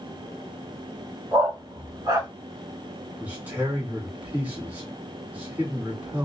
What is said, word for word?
was tearing her to pieces. She didn't repel.